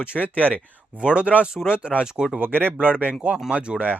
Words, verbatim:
છે, ત્યારે વડોદરા, સુરત, રાજકોટ વગેરે બ્લડ બેંકો આમાં જોડાયા